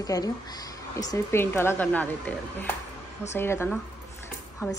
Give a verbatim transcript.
कह रही हूँ इससे पेंट वाला करना देते करके वो सही रहता ना, हमें